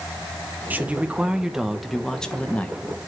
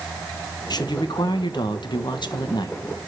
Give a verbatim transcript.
Should you require your dog to be watchful at night,